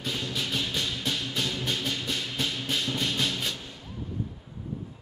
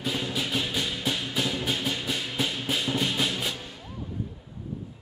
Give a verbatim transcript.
(no speech)